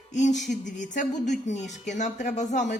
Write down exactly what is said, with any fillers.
Інші дві, це будуть ніжки. Нам треба з вами